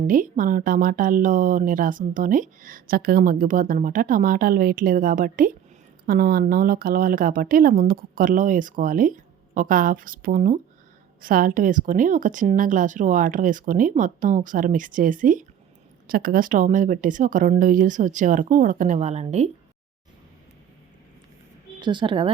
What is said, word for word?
అండి మనం టమాటాల్లోని రసంతోనే చక్కగా మగ్గిపోద్ది అనమాట. టమాటాలు వేయట్లేదు కాబట్టి మనం అన్నంలో కలవాలి కాబట్టి ఇలా ముందు కుక్కర్లో వేసుకోవాలి. ఒక హాఫ్ స్పూను సాల్ట్ వేసుకొని ఒక చిన్న గ్లాసు వాటర్ వేసుకొని మొత్తం ఒకసారి మిక్స్ చేసి చక్కగా స్టవ్ మీద పెట్టేసి ఒక రెండు విజిల్స్ వచ్చే వరకు ఉడకనివ్వాలండి. చూసారు కదా